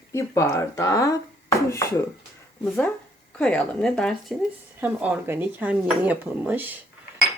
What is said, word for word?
bir bardak turşumuza koyalım. Ne dersiniz? Hem organik hem yeni yapılmış.